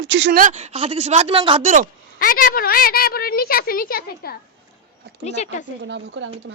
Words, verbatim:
শুনে হাতে কিছু বাদ মাঙ্গা হাত ধরো। এই ডাবর এই ডাবর নিচে আছে নিচে আছে একটা নিচে একটা আছে না ভুকর আমি